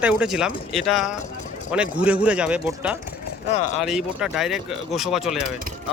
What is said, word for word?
বোটটায় উঠেছিলাম, এটা অনেক ঘুরে ঘুরে যাবে বোটটা, হ্যাঁ, আর এই বোটটা ডাইরেক্ট গোসবা চলে যাবে।